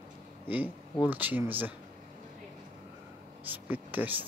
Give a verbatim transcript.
i łączymy ze speed test.